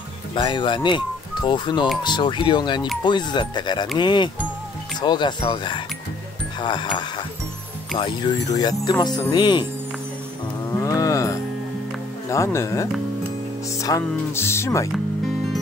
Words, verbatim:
前はね豆腐の消費量が日本一だったからね。そうかそうか、はあはあはあ、まあいろいろやってますね。うん、나는三姉妹